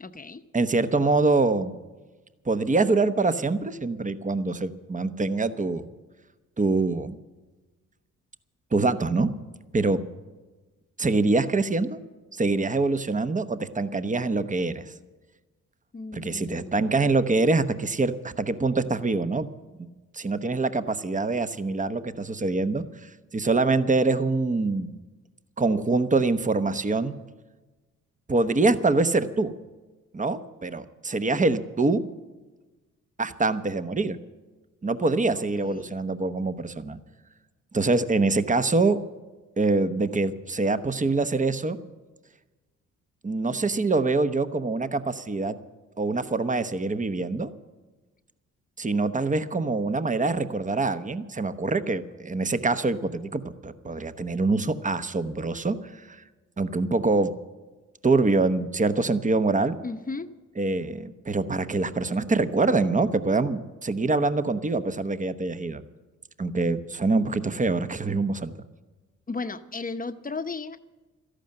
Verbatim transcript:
Ok. En cierto modo, podrías durar para siempre, siempre y cuando se mantenga tu, tu, tus datos, ¿no? Pero, ¿seguirías creciendo? ¿Seguirías evolucionando o te estancarías en lo que eres? Porque si te estancas en lo que eres, ¿hasta qué, cier- hasta qué punto estás vivo, no? Si no tienes la capacidad de asimilar lo que está sucediendo, si solamente eres un conjunto de información, podrías tal vez ser tú, ¿no? Pero serías el tú hasta antes de morir. No podrías seguir evolucionando como persona. Entonces, en ese caso, eh, de que sea posible hacer eso, no sé si lo veo yo como una capacidad o una forma de seguir viviendo, sino tal vez como una manera de recordar a alguien. Se me ocurre que en ese caso hipotético podría tener un uso asombroso, aunque un poco turbio en cierto sentido moral, uh-huh. eh, pero para que las personas te recuerden, ¿no? Que puedan seguir hablando contigo a pesar de que ya te hayas ido. Aunque suena un poquito feo ahora que lo digo en voz alta. Bueno, el otro día